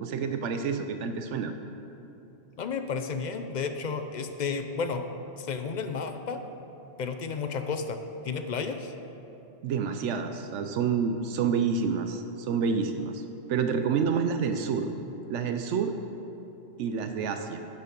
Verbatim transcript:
No sé qué te parece eso, qué tal te suena. A mí me parece bien. De hecho, este, bueno, según el mapa, Perú tiene mucha costa. ¿Tiene playas? Demasiadas, o sea, son, son bellísimas, son bellísimas. Pero te recomiendo más las del sur, las del sur y las de Asia.